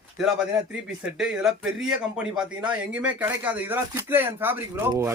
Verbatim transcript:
இதெல்லாம் பாத்தீங்கன்னா three piece set. இதெல்லாம் பெரிய கம்பெனி பாத்தீங்கன்னா எங்கேயுமே கிடைக்காது. இதெல்லாம் சிக்ரே அண்ட் ஃபேப்ரிக் ப்ரோ.